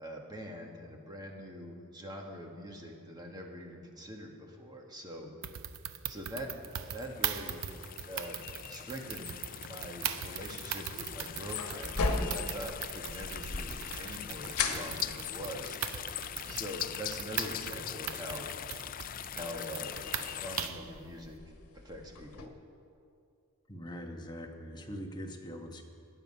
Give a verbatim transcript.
uh, band and a brand new genre of music that I never even considered before. So, so that that really uh, strengthened my relationship with my girlfriend. I thought it could never be any more strong than it was. So that's another example of how how uh, song music affects people. Right, exactly. It's really good to be able to